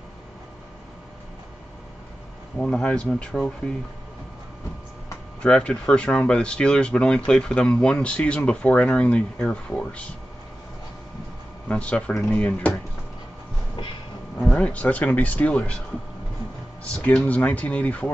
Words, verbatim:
Won the Heisman Trophy. Drafted first round by the Steelers, but only played for them one season before entering the Air Force. And then suffered a knee injury. Alright, so that's going to be Steelers. Skins nineteen eighty-four.